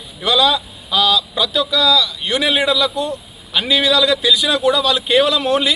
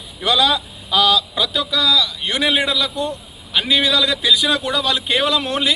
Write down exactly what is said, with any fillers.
ఇవాళ ప్రతి ఒక్క యూనియన్ లీడర్లకు అన్ని విధాలుగా తెలిసినా కూడా వాళ్ళు కేవలం ఓన్లీ